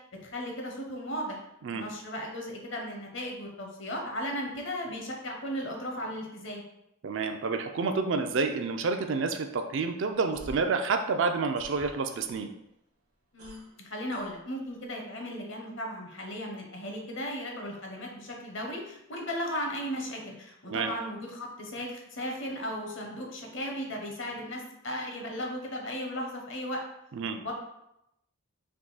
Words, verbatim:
بتخلّي كده صوتهم واضح، إمم. نشر بقى جزء كده من النتائج والتوصيات علنًا كده بيشجع كل الأطراف على الالتزام. تمام. طب الحكومة تضمن إزاي إن مشاركة الناس في التقييم تفضل مستمرة حتى بعد ما المشروع يخلص بسنين؟ إمم، خلّيني أقول لك، ممكن كده يتعمل لجان متابعة محلية من الأهالي كده يراجعوا الخدمات بشكل دوري ويبلغوا عن أي مشاكل، تمام. وطبعًا وجود خط ساخ ساخن أو صندوق شكاوي ده بيساعد الناس بقى يبلغوا كده بأي ملاحظة في أي وقت. إمم.